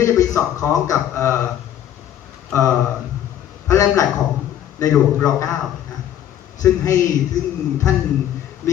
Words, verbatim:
ก็จะไปสอดคล้องกับพระราชดำรัสของในหลวงรอเก้านะซึ่งให้ซึ่งท่าน